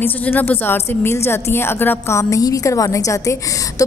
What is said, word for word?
जो ना बाज़ार से मिल जाती हैं। अगर आप काम नहीं भी करवाना चाहते तो